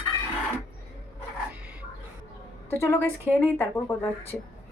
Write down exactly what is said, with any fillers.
তো চলো গাইস খেয়ে নেই, তারপর কথা হচ্ছে।